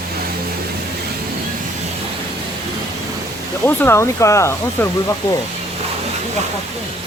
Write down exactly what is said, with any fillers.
온수 나오니까 온수로 물 받고